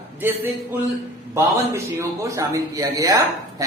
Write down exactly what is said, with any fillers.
जिससे कुल बावन विषयों को शामिल किया गया है।